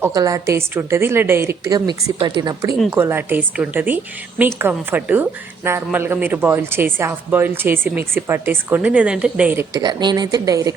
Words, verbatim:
ఒకలా టేస్ట్ ఉంటుంది, ఇలా డైరెక్ట్గా మిక్సీ పట్టినప్పుడు ఇంకోలా టేస్ట్ ఉంటుంది. మీ కంఫర్టు. నార్మల్గా మీరు బాయిల్ చేసి హాఫ్ బాయిల్ చేసి మిక్సీ పట్టేసుకోండి, లేదంటే డైరెక్ట్గా. నేనైతే డైరెక్ట్